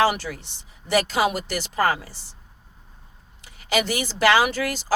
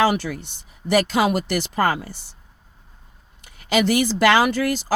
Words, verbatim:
boundaries that come with this promise. And these boundaries